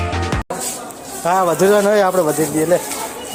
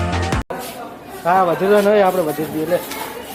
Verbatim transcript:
હા વધેલા નહીં આપણે વધી દઈએ એટલે